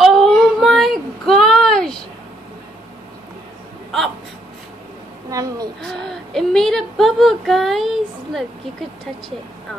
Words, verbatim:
Oh my gosh! Up. It made a bubble, guys. Look, you could touch it.